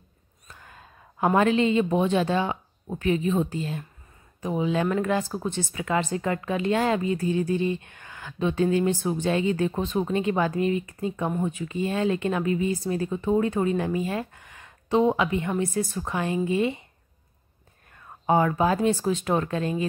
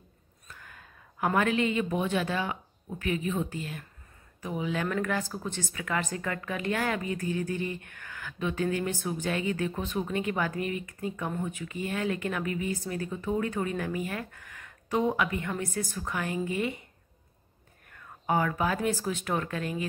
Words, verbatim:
हमारे लिए ये बहुत ज़्यादा उपयोगी होती है। तो लेमन ग्रास को कुछ इस प्रकार से कट कर लिया है। अब ये धीरे धीरे दो तीन दिन में सूख जाएगी। देखो सूखने के बाद में भी कितनी कम हो चुकी है, लेकिन अभी भी इसमें देखो थोड़ी थोड़ी नमी है। तो अभी हम इसे सुखाएंगे और बाद में इसको स्टोर करेंगे।